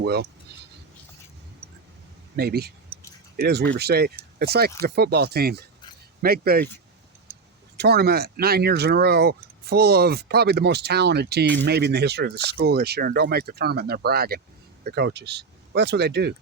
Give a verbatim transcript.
will. Maybe. It is Weber State. It's like the football team. Make the tournament nine years in a row, full of probably the most talented team maybe in the history of the school this year, and don't make the tournament, and they're bragging, the coaches. Well, that's what they do.